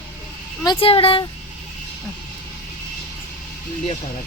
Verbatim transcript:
ഉമ്മച്ചി എവിടെ?